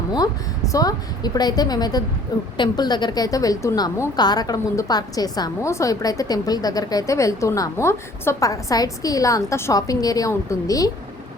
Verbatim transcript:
So ఇప్పుడైతే మేమైతే temple దగ్గరికి అయితే వెళ్తున్నాము. కార్ అక్కడ ముందు పార్క్ చేసాము. సో ఇప్పుడైతే టెంపుల్ దగ్గరికి అయితే వెళ్తున్నాము. సో సైడ్స్కి ఇలా అంతా షాపింగ్ ఏరియా ఉంటుంది.